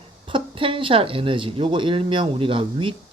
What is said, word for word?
potential energy, 요거 일명 우리가 위치